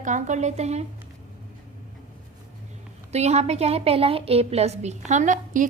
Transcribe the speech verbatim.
काम कर लेते हैं। तो यहाँ पे क्या है, पहला है ए प्लस बी। हम ना ये